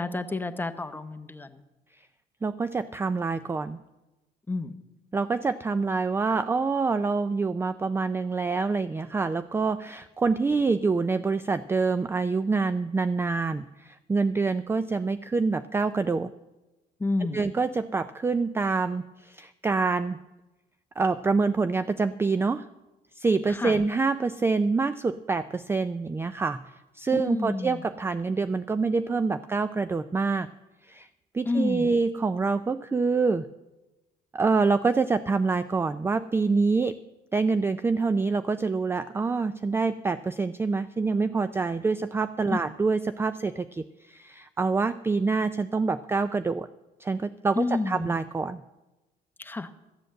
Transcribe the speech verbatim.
จะเจรจาต่อรองเงินเดือนเราก็จัดไทม์ไลน์ก่อนอืมเราก็จัดไทม์ไลน์ว่าอ้อเราอยู่มาประมาณหนึ่งแล้วอะไรอย่างเงี้ยค่ะแล้วก็คนที่อยู่ในบริษัทเดิมอายุงานนานๆเงินเดือนก็จะไม่ขึ้นแบบก้าวกระโดดเงินเดือนก็จะปรับขึ้นตามการเอ่อประเมินผลงานประจำปีเนาะ สี่เปอร์เซ็นต์ ห้าเปอร์เซ็นต์ มากสุด แปดเปอร์เซ็นต์ อย่างเงี้ยค่ะซึ่งพอเทียบกับฐานเงินเดือนมันก็ไม่ได้เพิ่มแบบก้าวกระโดดมากวิธีของเราก็คือเออเราก็จะจัดไทม์ไลน์ก่อนว่าปีนี้ได้เงินเดือนขึ้นเท่านี้เราก็จะรู้แล้วอ๋อฉันได้ แปดเปอร์เซ็นต์ ใช่ไหมฉันยังไม่พอใจด้วยสภาพตลาดด้วยสภาพเศรษฐกิจเอาวะปีหน้าฉันต้องแบบก้าวกระโดดฉันก็เราก็จัดไทม์ไลน์ก่อนค่ะ